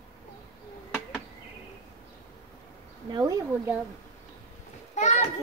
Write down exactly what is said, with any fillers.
No, he will go.